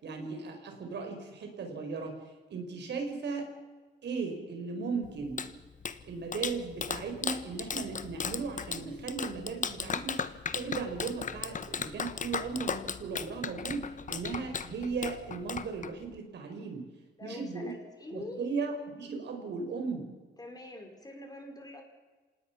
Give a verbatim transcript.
يعني اخد رايك في حته صغيره، انت شايفه ايه اللي ممكن المدارس بتاعتنا ان احنا نعمله عشان نخلي المدارس بتاعتنا ترجع للوظيفه بتاعتها اللي كانت طول عمرها طول عمرها موجود انها هي المصدر الوحيد للتعليم، مش لو سألتيني الوصيه، مش الاب والام. تمام، سيبنا بقى من دور الأب